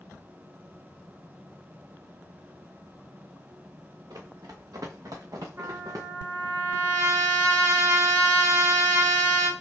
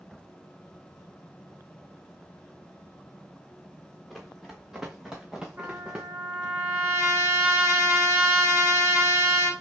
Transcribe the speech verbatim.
(no speech)